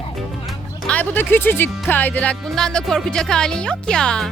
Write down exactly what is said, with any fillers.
Ay bu da küçücük kaydırak. Bundan da korkacak halin yok ya.